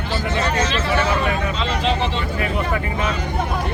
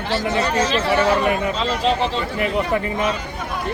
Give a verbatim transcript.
Swasta Nirmar